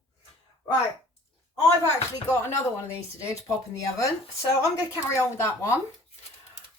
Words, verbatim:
Right, I've actually got another one of these to do to pop in the oven, so I'm going to carry on with that one.